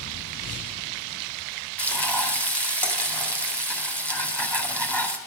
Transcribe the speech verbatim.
(no speech)